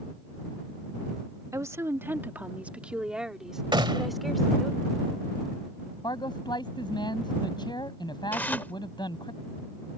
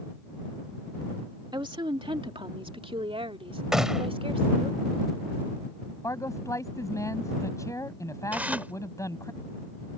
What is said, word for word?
I was so intent upon these peculiarities that I scarcely noticed them. Fargo spliced his man to a chair in a fashion that would have done credit